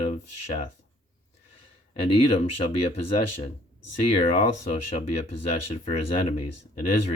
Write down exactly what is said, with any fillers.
of Sheth. And Edom shall be a possession. Seir also shall be a possession for his enemies, and Israel